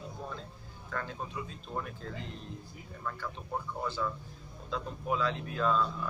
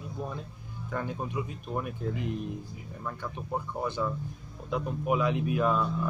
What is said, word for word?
buone, tranne contro il Vittuone che lì è mancato qualcosa, ho dato un po' l'alibi a,